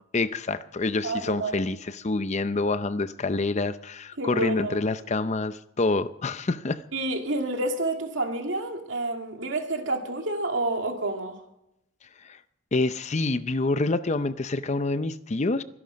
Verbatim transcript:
Exacto, ellos sí son felices subiendo, bajando escaleras, Qué corriendo entre bueno. las camas, todo. ¿Y, y el resto de tu familia em, vive cerca tuya o, o cómo? Eh, sí, vivo relativamente cerca de uno de mis tíos,